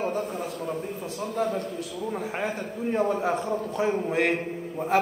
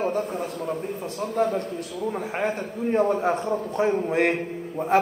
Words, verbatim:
وذكر اسم ربه فصلى بل تؤثرون الحياة الدنيا والآخرة خير وإيه وأبقى.